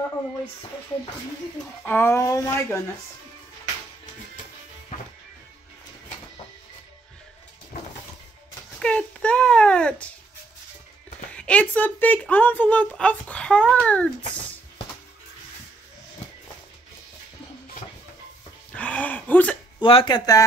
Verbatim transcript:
Oh my goodness. Look at that. It's a big envelope of cards. Who's it? Look at that.